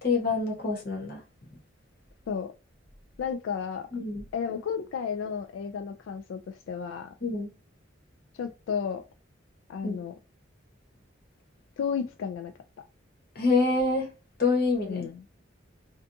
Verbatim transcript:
定番のコースなんだ。そう。なんか、うん。え、でも今回の映画の感想としては、うん。ちょっと、あうん。の、統一感がなかった。へえ、どういう意味うで？ん。